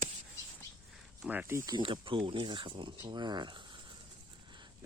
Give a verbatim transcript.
หมาที่กินกับพลูนี่นะครับผมเพราะว่า